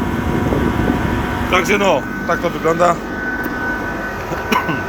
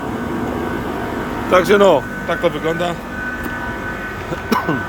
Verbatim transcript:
Także no, tak to wygląda.